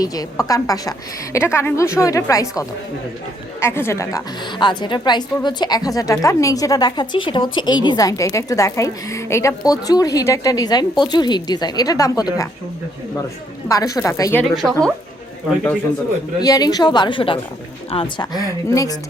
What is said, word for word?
এই যে পাকান পাশা, এটা কানেরগুলো সহ, এটার প্রাইস কত? এক হাজার টাকা। আচ্ছা, এটার প্রাইস পড়বে হচ্ছে এক হাজার টাকা। নেক্সট যেটা দেখাচ্ছি সেটা হচ্ছে এই ডিজাইনটা, এটা একটু দেখাই। এটা প্রচুর হিট একটা ডিজাইন, প্রচুর হিট ডিজাইন। এটার দাম কত ভাই? বারোশো টাকা। ইয়ারিং সহ, ইয়ারিং সহ বারোশো টাকা। আচ্ছা, নেক্সট